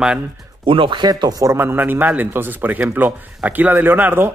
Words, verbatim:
un objeto, forman un animal. Entonces, por ejemplo, aquí la de Leonardo